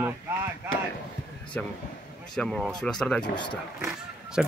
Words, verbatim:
Siamo, siamo sulla strada giusta.